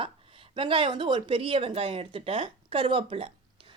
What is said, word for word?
வெங்காயம் வந்து ஒரு பெரிய வெங்காயம் எடுத்துட்டேன், கருவேப்பிலை,